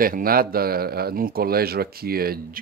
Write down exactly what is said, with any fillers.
internada num colégio aqui de